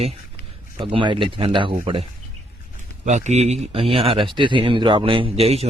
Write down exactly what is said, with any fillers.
પગમાં એટલે ધ્યાન રાખવું પડે. બાકી અહીંયા રસ્તે થઈને મિત્રો આપણે જઈશું.